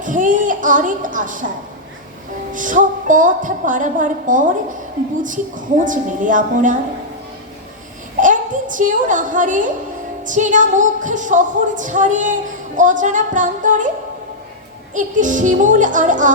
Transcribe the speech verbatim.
খেয়ে আরেক আশার সব পথ পারাবার পর বুঝি খোঁজ মেলে আপনার। একদিন চেয়েও না হারে চেনা মুখ শহর ছাড়িয়ে অজানা প্রান্তরে একটি শিমুল আর